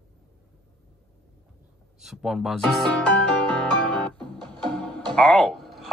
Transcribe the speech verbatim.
Spawn basis. Oh.